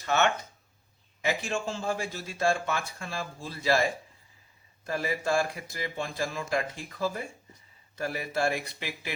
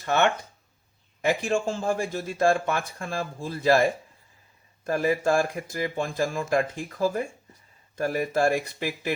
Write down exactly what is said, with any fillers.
ষাট। একই রকমভাবে যদি তার পাঁচখানা ভুল যায় তাহলে তার ক্ষেত্রে পঞ্চান্নটা ঠিক হবে, তাহলে তার এক্সপেক্টেড